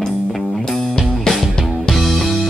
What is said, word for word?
(no speech)